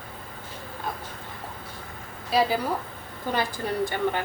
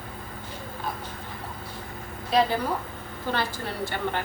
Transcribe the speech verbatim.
ያ ደግሞ ቱናችንን እንጨምራለን።